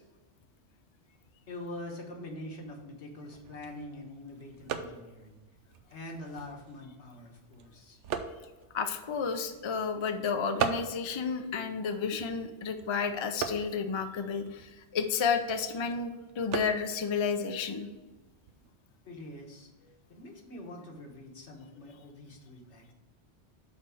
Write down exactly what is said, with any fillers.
It was a combination of meticulous planning and innovative engineering, and a lot of manpower, of course. Of course, uh, but the organization and the vision required are still remarkable. It's a testament to their civilization. Really is. It makes me want to reread some of my old history text.